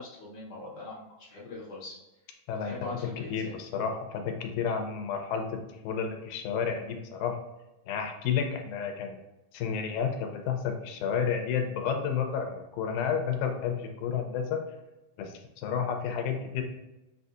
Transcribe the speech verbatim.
أسلوبين مع بعض، أنا ما كنتش باحب كده خالص. لا كنت لا أحب انت أقعد في فاتك البيت. كتير بصراحة، فاتك كتير عن مرحلة الطفولة اللي في الشوارع دي بصراحة. يعني أحكي لك إحنا كان سيناريوهات كانت بتحصل في الشوارع ديت بغض النظر عن الكورة. أنا عارف أنت ما بتحبش الكورة هندسة، بس بصراحة في حاجات كتير